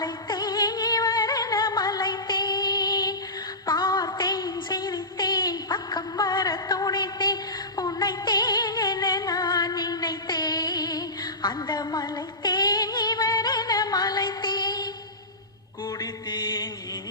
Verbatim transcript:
பார்த்தேன் சிரித்தேன் பக்கம் வர துணித்தேன் உன்னை தேன் என நான் நினைத்தேன் அந்த மலை தேன் இவரென மலை தேன் குடித்தேன்